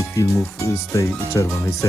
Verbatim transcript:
filmów z tej czerwonej serii.